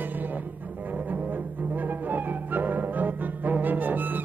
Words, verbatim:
(no speech)